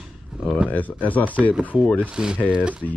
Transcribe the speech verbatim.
Uh, as, as I said before, this thing has the